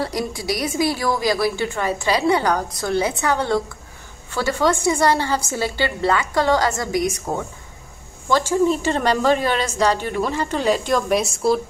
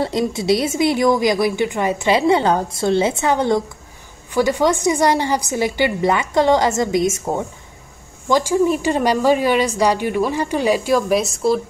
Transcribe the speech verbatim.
In today's video we are going to try thread nail art, so let's have a look. For the first design I have selected black color as a base coat. What you need to remember here is that you don't have to let your base coat